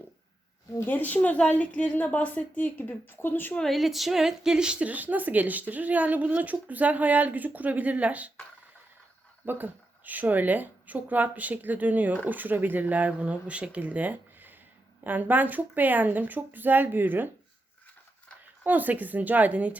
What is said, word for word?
gelişim özelliklerine bahsettiği gibi konuşma ve iletişim evet geliştirir. Nasıl geliştirir? Yani bununla çok güzel hayal gücü kurabilirler. Bakın şöyle çok rahat bir şekilde dönüyor. Uçurabilirler bunu bu şekilde. Yani ben çok beğendim. Çok güzel bir ürün. on sekizinci aydan itibaren